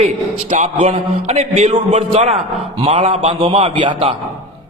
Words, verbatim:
સ્ટાફગણ અને બેલુર બર્થ દ્વારા માળા બાંધવામાં આવ્યા હતા।